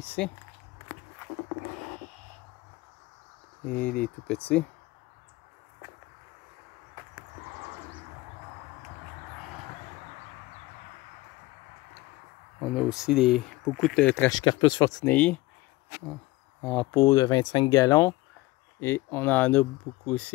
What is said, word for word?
ici. Et il est tout petit. On a aussi des, beaucoup de Trachycarpus fortunei en pot de vingt-cinq gallons. Et on en a beaucoup aussi.